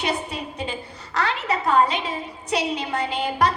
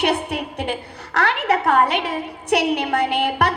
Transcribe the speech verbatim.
आणि द कालड ಚೆನ್ನೆ ಮನೆ